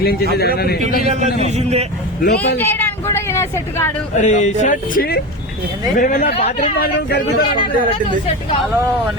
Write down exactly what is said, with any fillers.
bathroom